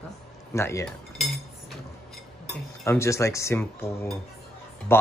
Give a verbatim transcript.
Huh? Not yet. Yes. Okay. I'm just like simple